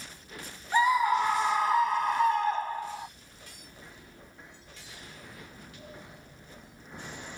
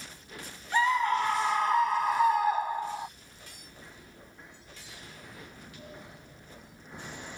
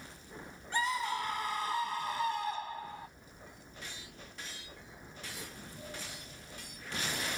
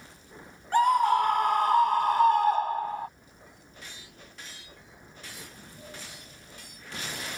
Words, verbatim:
(no speech)